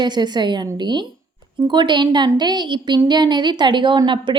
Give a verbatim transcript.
చేసేసేయండి. ఇంకోటి ఏంటంటే ఈ పిండి అనేది తడిగా ఉన్నప్పుడే